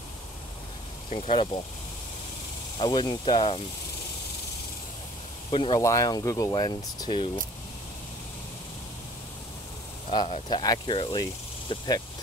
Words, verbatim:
It's incredible. I wouldn't um, wouldn't rely on Google Lens to uh, to accurately depict